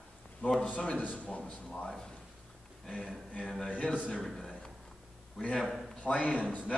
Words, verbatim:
Lord, there's so many disappointments in life, and, and they hit us every day. We have plans.